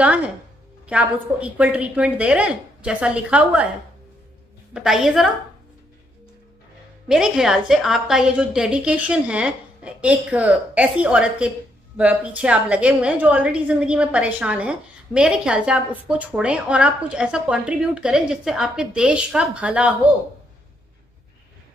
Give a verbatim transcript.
कहाँ है? क्या आप उसको इक्वल ट्रीटमेंट दे रहे हैं जैसा लिखा हुआ है? बताइए जरा। मेरे ख्याल से आपका ये जो डेडिकेशन है एक ऐसी औरत के पीछे आप लगे हुए हैं जो ऑलरेडी जिंदगी में परेशान है, मेरे ख्याल से आप उसको छोड़ें और आप कुछ ऐसा कंट्रीब्यूट करें जिससे आपके देश का भला हो।